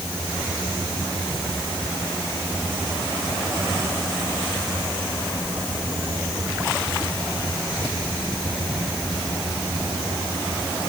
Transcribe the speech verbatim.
(no speech)